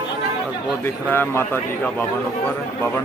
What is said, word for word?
और वो दिख रहा है माता जी का भवन ऊपर भवन